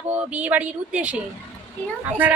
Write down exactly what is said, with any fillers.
বিয়ে বাড়ির উদ্দেশ্যে আপনারা